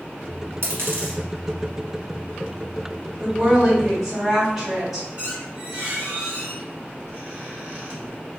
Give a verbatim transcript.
The worldly things are after it.